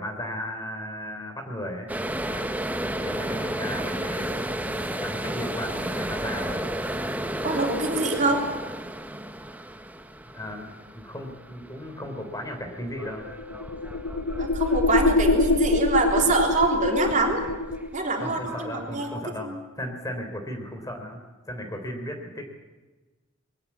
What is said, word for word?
mà ra bắt người ấy. Có độ kinh dị không? À, không, cũng không có quá nhiều cảnh kinh dị đâu. Không có quá nhiều cảnh kinh dị nhưng mà có sợ không? Tớ nhát lắm. Nhát lắm luôn. Không sợ đâu, không, không sợ đâu. Xem, xem này của phim không sợ đâu. Xem này của phim biết cái